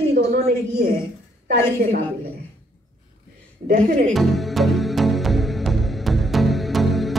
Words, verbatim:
दोनों ने की है तारीफ के काबिल है डेफिनेटली।